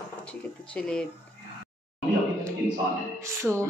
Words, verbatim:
ठीक है, तो चलिए। सो